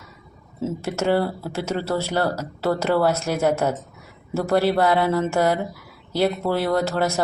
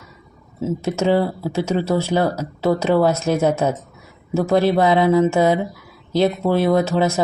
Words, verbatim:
पितृ पितृतोषला स्तोत्र वाचले जातात. दुपारी बारानंतर एक पोळी व थोडासा